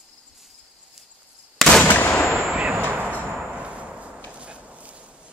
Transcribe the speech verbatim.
(no speech)